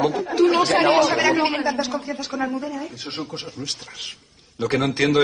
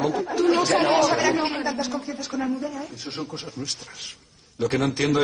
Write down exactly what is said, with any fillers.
Tú no sabes saber a qué vienen tantas confianzas con Almudena, ¿eh? Eso son cosas nuestras. Lo que no entiendo